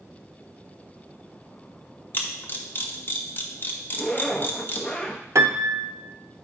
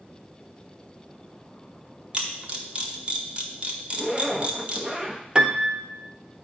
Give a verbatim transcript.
(no speech)